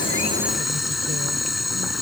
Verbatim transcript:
(no speech)